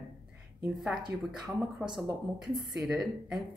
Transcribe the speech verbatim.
In fact, you would come across a lot more considered and